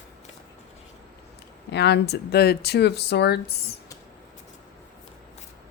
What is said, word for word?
And the Two of Swords.